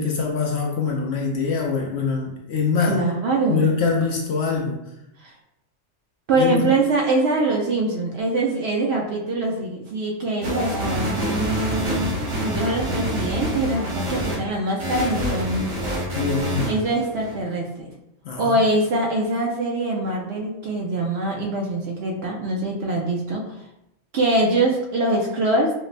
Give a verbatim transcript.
quizá ha pasado como en una idea o en, bueno, en mal, Claro. primero que has visto algo. Por Yo ejemplo, no, esa, esa de los Simpsons, ese, es- ese capítulo sí, sí que ellos estaban juntos a los presidentes, resulta que quitan las máscaras y son, no, eso es extraterrestre. O ajá, esa, esa serie de Marvel que se llama Invasión Secreta, no sé si te la has visto, que ellos, los Skrulls,